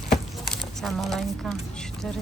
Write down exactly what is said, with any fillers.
Ця маленька чотири